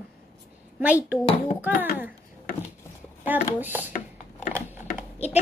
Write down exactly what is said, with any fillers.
may tuyo ka. Tapos,